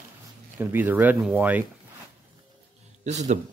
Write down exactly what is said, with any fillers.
It's going to be the red and white. This is the